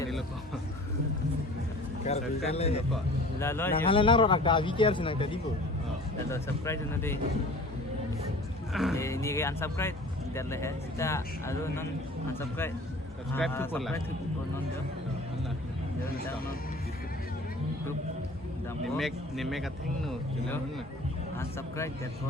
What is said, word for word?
Karena apa? Lalu aja. Nah, lalu orang dah fikir senang tadi bu. Lalu subscribe nanti. Ini kayak unsubscribe. Tidak lah ya. Kita ada non unsubscribe. Subscribe tu pun lah. Subscribe tu pun non dia. Allah. Dia macam non. Group. Name name kat thing nu. Unsubscribe.